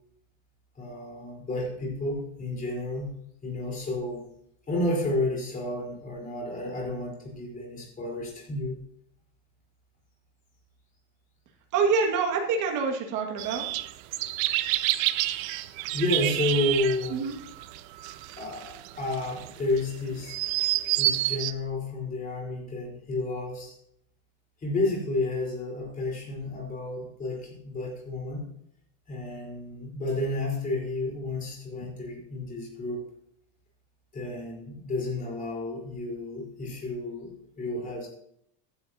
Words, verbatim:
uh, black people in general. You know, so I don't know if you already saw or not. I, I don't want to give any spoilers to you. Oh yeah, no, I think I know what you're talking about. Yeah, so uh, uh, there's this this general from the army that he loves. He basically has a, a passion about black black woman, and but then after he wants to enter in this group, then doesn't allow you if you you have